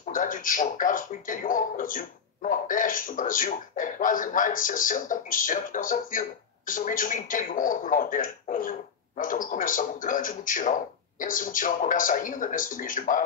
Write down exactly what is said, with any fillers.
dificuldade de deslocá-los para o interior do Brasil. Nordeste do Brasil é quase mais de sessenta por cento dessa fila, principalmente no interior do Nordeste do Brasil. Nós estamos começando um grande mutirão. Esse mutirão começa ainda nesse mês de março.